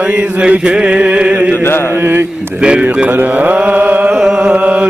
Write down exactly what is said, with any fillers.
زكيت در قرار